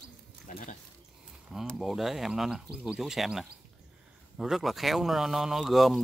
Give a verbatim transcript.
Bành hết rồi. Đó, bộ đế em nó nè, quý cô chú xem nè, nó rất là khéo, nó nó nó gom